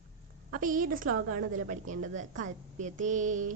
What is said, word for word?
അപ്പോൾ ഈ ശ്ലോകമാണ് ഇതിൽ പഠിക്കേണ്ടത്. കൽപ്യതേ